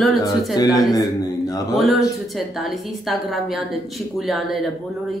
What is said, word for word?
բոլորը ցույց են տալիս բոլորը ցույց են տալիս Instagram-յանը, չիկուլյաները, բոլորը